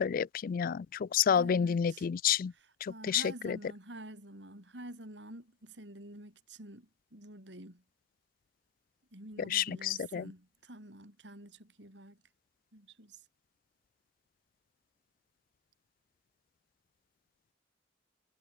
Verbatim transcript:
Öyle yapayım ya. Çok sağ ol beni Evet. dinlediğin için. Çok A, her teşekkür zaman, ederim. her zaman, her zaman seni dinlemek için buradayım. Emin Görüşmek üzere. olabilirsin. Tamam, kendine çok iyi bak. Görüşürüz.